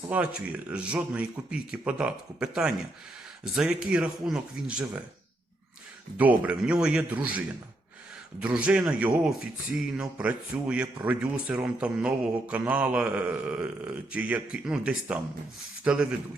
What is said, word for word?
сплачує жодної копійки податку. Питання, за який рахунок він живе? Добре, в нього є дружина. Дружина його офіційно працює продюсером там нового каналу, чи як, ну, десь там, в телеведучому.